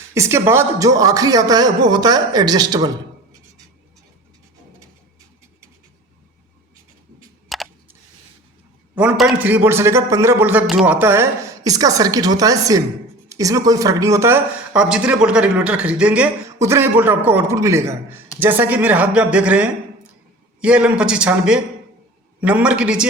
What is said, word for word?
इसके बाद जो आखिरी आता है वो होता है adjustable. One point three volt से लेकर पंद्रह वोल्ट तक जो आता है इसका सर्किट होता है सेम, इसमें कोई फर्क नहीं होता है। आप जितने वोल्ट का रेगुलेटर खरीदेंगे उतने ही वोल्ट आपको आउटपुट मिलेगा। जैसा कि मेरे हाथ में आप देख रहे हैं, ये एल एम पच्चीस छियानवे नंबर के नीचे